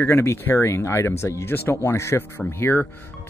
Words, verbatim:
You're going to be carrying items that you just don't want to shift from here